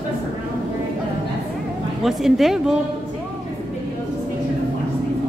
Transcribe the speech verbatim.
What's in there, Bo?